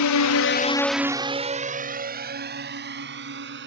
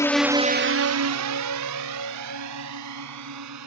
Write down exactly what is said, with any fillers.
(no speech)